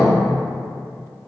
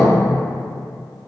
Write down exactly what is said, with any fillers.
(no speech)